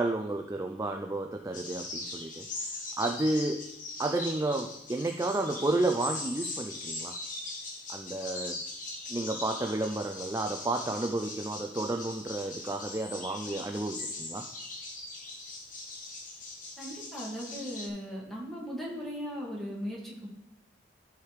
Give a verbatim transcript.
உங்களுக்கு ரொம்ப அனுபவத்தை தருது அப்படின்னு சொல்லிட்டு, அது அதை நீங்கள் என்னைக்காவது அந்த பொருளை வாங்கி யூஸ் பண்ணிக்கிறீங்களா? அந்த நீங்கள் பார்த்த விளம்பரங்களில் அதை பார்த்து அனுபவிக்கணும், அதை தொடரணுன்றதுக்காகவே அதை வாங்கி அனுபவிச்சிருக்கீங்களா? கண்டிப்பாக. அதாவது நம்ம முதல் முறையாக ஒரு முயற்சிக்கும்